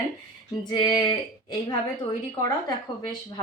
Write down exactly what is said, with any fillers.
যে এইভাবে তৈরি করাও দেখো বেশ ভালো।